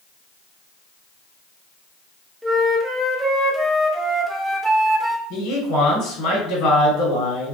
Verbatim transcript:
The equants might divide the line